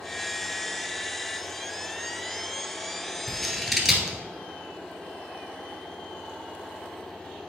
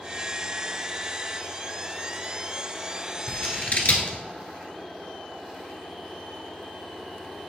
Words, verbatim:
(no speech)